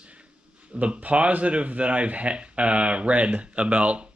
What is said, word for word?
The positive that I've ha uh, read about